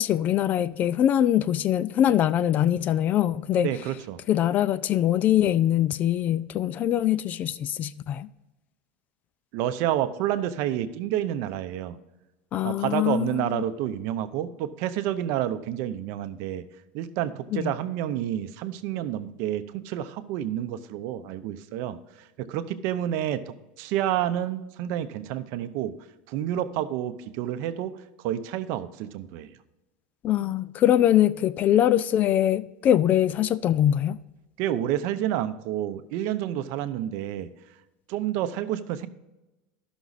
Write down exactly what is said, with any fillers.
사실 우리나라에게 흔한 도시는, 흔한 나라는 아니잖아요. 근데 네, 그렇죠. 그 나라가 지금 어디에 있는지 조금 설명해 주실 수 있으신가요? 러시아와 폴란드 사이에 낑겨 있는 나라예요. 어, 바다가 아, 없는 나라로 또 유명하고 또 폐쇄적인 나라로 굉장히 유명한데 일단 독재자 네. 한 명이 삼십 년 넘게 통치를 하고 있는 것으로 알고 있어요. 그렇기 때문에 덕- 치안은 상당히 괜찮은 편이고 북유럽하고 비교를 해도 거의 차이가 없을 정도예요. 아, 그러면은 그 벨라루스에 꽤 오래 사셨던 건가요? 꽤 오래 살지는 않고 일 년 정도 살았는데 좀 더 살고 싶은